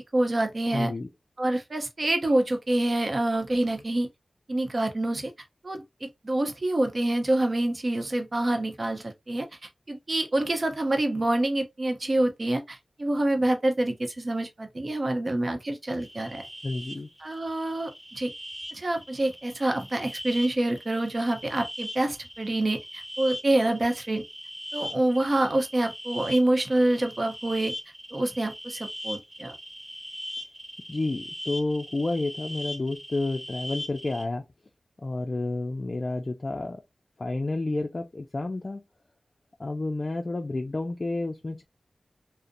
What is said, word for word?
हो जाते हाँ हैं जी। और फ्रस्ट्रेट हो चुके हैं अ, कहीं न कहीं इन्हीं कारणों से। तो एक दोस्त ही होते हैं जो हमें इन चीज़ों से बाहर निकाल सकते हैं क्योंकि उनके साथ हमारी बॉन्डिंग इतनी अच्छी होती है कि वो हमें बेहतर तरीके से समझ पाते हैं कि हमारे दिल में आखिर चल क्या रहा है। हाँ जी। अ, जी। अच्छा आप मुझे एक ऐसा अपना एक्सपीरियंस शेयर करो जहाँ पे आपके बेस्ट बडी ने होते हैं ना बेस्ट फ्रेंड तो ओ वहाँ उसने आपको इमोशनल जब आप हुए तो उसने आपको सपोर्ट किया? जी, तो हुआ ये था मेरा दोस्त ट्रैवल करके आया और मेरा जो था फाइनल ईयर का एग्ज़ाम था। अब मैं थोड़ा ब्रेकडाउन के उसमें